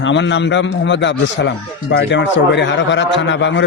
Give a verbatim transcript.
আমার নামটা মোহাম্মদ আব্দুল সালাম, বাড়িটা আমার চৌবাড়ি হারাপাড়া, থানা বাংলা।